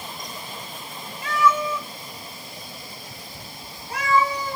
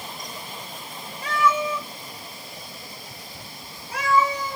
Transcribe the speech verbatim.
(no speech)